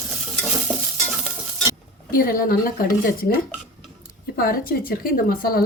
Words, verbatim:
கீரைலாம் நல்லா கடிஞ்சாச்சுங்க. இப்போ அரைச்சி வச்சுருக்க இந்த மசாலா